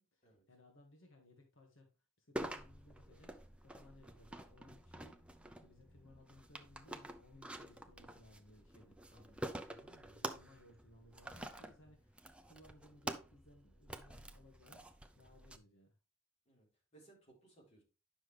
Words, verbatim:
Evet. Yani adam diyecek hani yedek parça bisiklet sürücüde düşecek. Falan diyecek. Bizim firmanın adını söylediğinde onu yapıyoruz. Yani bir şey Mesela toplu satıyorsun.